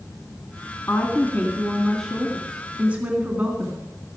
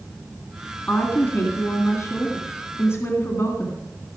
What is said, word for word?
I can take you on my shoulders and swim for both of us.